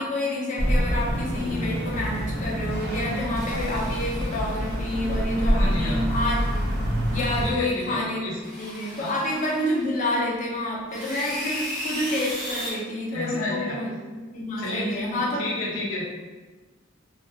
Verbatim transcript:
कोई रिसेंटली अगर आप किसी इवेंट को मैनेज कर रहे हो या तो वहाँ पे आप ये फोटोग्राफी और ये जो आर्ट या जो ये खाने तो आप एक बार मुझे बुला लेते हैं वहाँ पे तो मैं फिर खुद टेस्ट कर लेती थोड़ा सा अच्छा अच्छा हाँ चलिए सही है ठीक हाँ तो ठीक है ठीक है